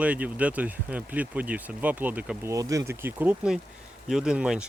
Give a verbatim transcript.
Де той плід подівся? Два плодика було. Один такий крупний і один менший.